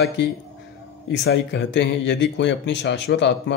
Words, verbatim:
कि ईसाई कहते हैं यदि कोई अपनी शाश्वत आत्मा